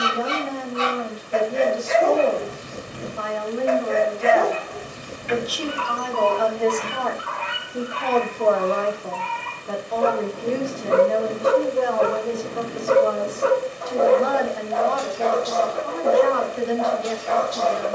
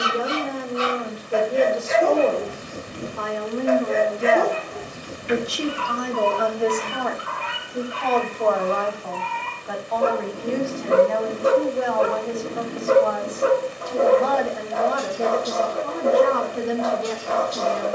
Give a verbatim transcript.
young man learned that he had destroyed, by a lingering death, the chief idol of his heart. He called for a rifle, but all refused him, knowing too well what his purpose was. To the mud and water, it was a hard job for them to get up again.